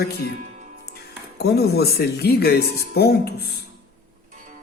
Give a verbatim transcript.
aqui. Quando você liga esses pontos,